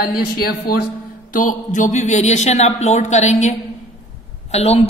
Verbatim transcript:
shear force, तो जो भी वेरिएशन आप प्लॉट करेंगे अलोंग